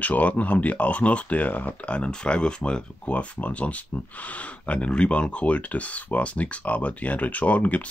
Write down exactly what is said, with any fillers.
Jordan haben die auch noch, der hat einen Freiwurf mal geworfen, ansonsten einen Rebound geholt, das war es nix, aber DeAndre Jordan gibt es